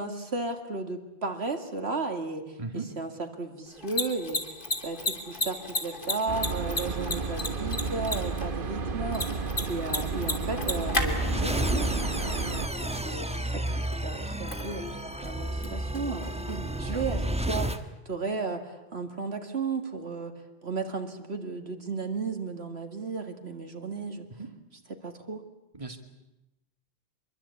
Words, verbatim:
un cercle de paresse là et, et Mmh c'est un cercle vicieux et bah, tu te couches tard, tu te lèves tard, euh, la journée passe vite, euh, pas de rythme et, euh, et en fait, euh, en fait, tu vas perdu la motivation. Bien sûr. À chaque fois, tu aurais un plan d'action pour euh, remettre un petit peu de, de dynamisme dans ma vie, rythmer mes journées, je, je sais pas trop. Bien sûr.